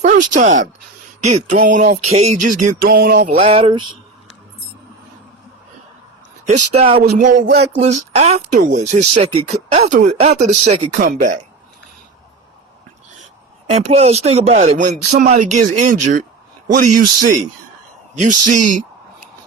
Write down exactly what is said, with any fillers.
First time. Getting thrown off cages, getting thrown off ladders. His style was more reckless afterwards, his second, after, after the second comeback. And plus, think about it. When somebody gets injured, what do you see? You see